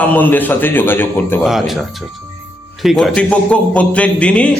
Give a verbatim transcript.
ব্রাহ্মণদের সাথে যোগাযোগ করতে পারবে। আচ্ছা আচ্ছা আচ্ছা, ঠিক আছে। কর্তৃপক্ষ প্রত্যেক দিনই